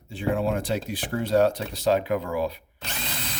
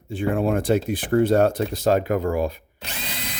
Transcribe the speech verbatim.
is you're going to want to take these screws out, take the side cover off.